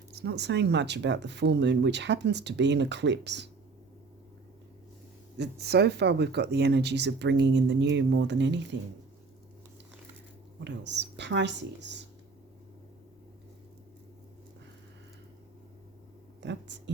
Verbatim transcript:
It's not saying much about the full moon, which happens to be an eclipse. So far we've got the energies of bringing in the new more than anything. What else? Pisces. That's